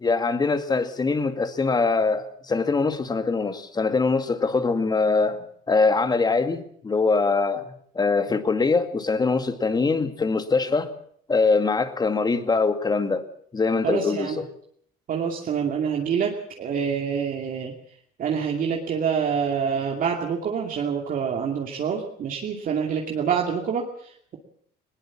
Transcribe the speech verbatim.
يعني عندنا الس- السنين متقسمة سنتين ونص وسنتين ونص. سنتين ونص بتاخدهم آه، آه، عملي عادي اللي هو آه، في الكلية، والسنتين ونص التانيين في المستشفى آه، معاك مريض بقى والكلام ده زي ما انت خلاص بتقول يا عم، بالظبط. خلاص تمام. انا هجيلك آه انا هجيلك كده بعد بكره، عشان انا بكره عندي مشوار، ماشي؟ فانا هجيلك كده بعد بكره